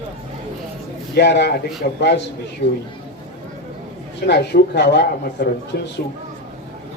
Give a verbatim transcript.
yara a dinga ba su bishiyoyi suna shukawa a makarantunsu